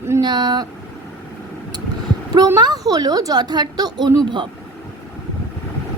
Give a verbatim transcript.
প্রমা হলো যথার্থ অনুভব।